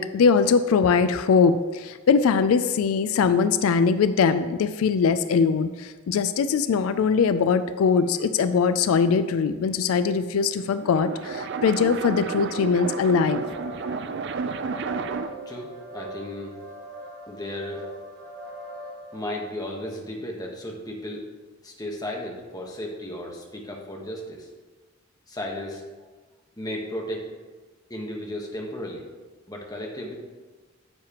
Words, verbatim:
They also provide hope. When families see someone standing with them, they feel less alone. Justice is not only about courts, it's about solidarity. When society refuses to forget, pressure for the truth remains alive. True, I think there might be always debate that should people stay silent for safety or speak up for justice. Silence may protect individuals temporarily, but collectively,